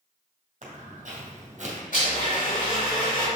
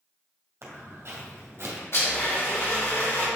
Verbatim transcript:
(no speech)